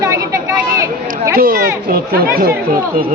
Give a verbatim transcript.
ಆಗಿದ್ದಕ್ಕಾಗಿ